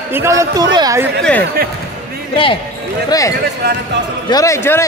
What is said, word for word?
Ikaw nagturo eh, ayop ko eh. Pre, pre. Jore, Jore.